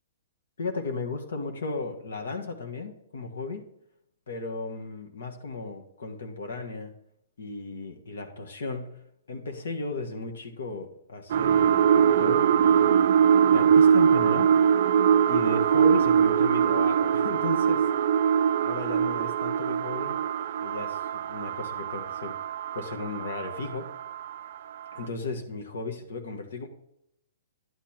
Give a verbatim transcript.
Fíjate que me gusta mucho la danza también como hobby, pero mm, más como contemporánea y, y la actuación. Empecé yo desde muy chico a ser actor y artista en general, y de hobby se convirtió en mi trabajo. Entonces, ahora ya no es tanto mi hobby, y ya es una cosa que tengo que hacer, pues en un horario fijo. Entonces, mi hobby se tuvo que convertir